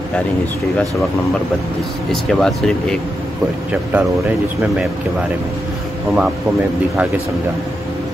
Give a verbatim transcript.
यानी हिस्ट्री का सबक नंबर बत्तीस। इसके बाद सिर्फ एक चैप्टर और है जिसमें मैप के बारे में, और मैं आपको मैप दिखा के समझाऊँ।